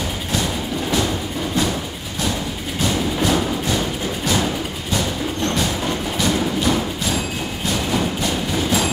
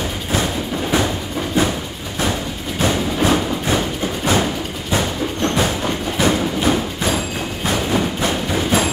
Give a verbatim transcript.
(no speech)